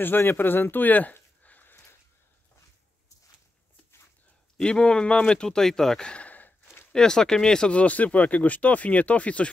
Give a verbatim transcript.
źle nie prezentuje. I mamy tutaj tak. Jest takie miejsce do zasypu jakiegoś tofi, nie tofi, coś